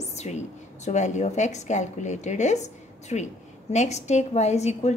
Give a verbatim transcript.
three. So value of x calculated is three. Next take y is equal